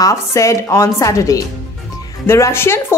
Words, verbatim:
said on Saturday. The Russian